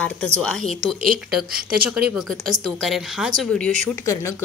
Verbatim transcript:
अर्थ जो आहे तो एकटक त्याच्याकडे बघत असतो, कारण हा जो व्हिडिओ शूट करणं